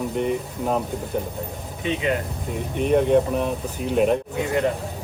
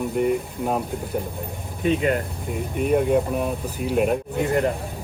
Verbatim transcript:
ਦੇ ਨਾਮ ਤੇ ਪ੍ਰਚਲਿਤ ਹੈਗਾ। ਠੀਕ ਹੈ। ਤੇ ਇਹ ਆ ਗਿਆ ਆਪਣਾ ਤਹਿਸੀਲ ਲਹਿਰਾ।